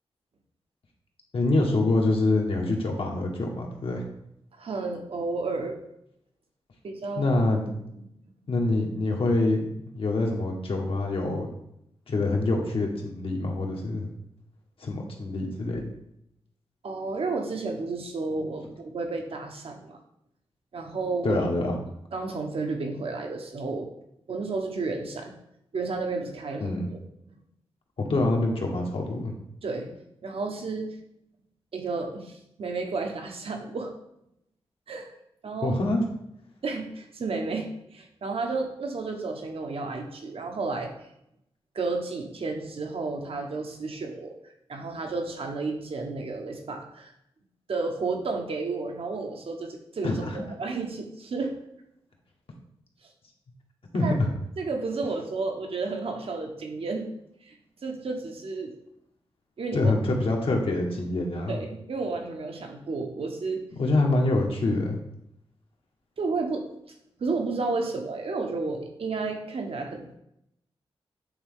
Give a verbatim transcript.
哎，你有说过就是你会去酒吧喝酒嘛，对不对？很偶尔，比较那那你你会有在什么酒吧有觉得很有趣的经历吗？或者是什么经历之类的？哦，因为我之前不是说我不会被搭讪嘛，然后我那时对啊，对啊，候刚从菲律宾回来的时候，我那时候是去圆山，圆山那边不是开了很嗯，多，哦，对啊，那边酒吧超多的。对，然后是一个妹妹过来搭讪我，然后 What？是妹妹，然后她就那时候就只有先跟我要 I G，然后后来隔几天之后，她就私讯我，然后她就传了一间那个 l e s p a 的活动给我，然后问我说这这这个周末要不要一起去？但这个不是我说我觉得很好笑的经验，这就只是因为你问，这很特比较特别的经验，这样对，因为我完全没有想过，我是我觉得还蛮有趣的。对我也不，可是我不知道为什么欸，因为我觉得我应该看起来很